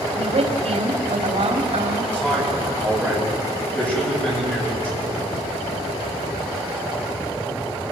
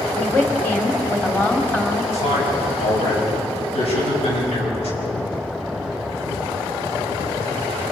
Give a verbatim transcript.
We went in with a long eye. Fine, all right. There should have been an image.